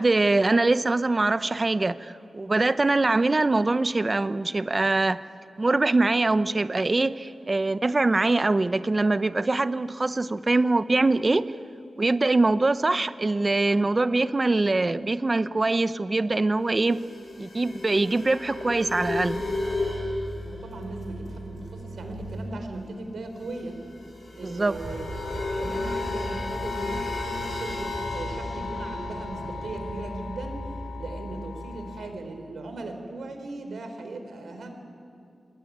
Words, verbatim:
انا لسه مثلا ما اعرفش حاجه وبدات انا اللي اعملها، الموضوع مش هيبقى مش هيبقى مربح معايا، او مش هيبقى ايه آه، نافع معايا قوي. لكن لما بيبقى في حد متخصص وفاهم هو بيعمل ايه ويبدا الموضوع صح، ال- الموضوع بيكمل بيكمل كويس، وبيبدا ان هو ايه يجيب يجيب ربح كويس على الاقل. وطبعا لازم اجيب حد متخصص يعمل لي الكلام ده عشان ابتدي بدايه قويه. بالظبط. الشحن يكون عندها مصداقيه كبيره جدا، لان توصيل الحاجه للعملاء بتوعي ده هيبقى اهم